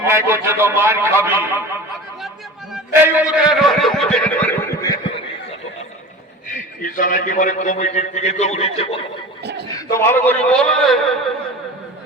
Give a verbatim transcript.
অন্যায় করছে তো মান খাবি এই উঠে ধরে উঠে ধরে ঈশান একেবারে কমিটির দিকে দৌড়িচ্ছে তো ভালো করে বললে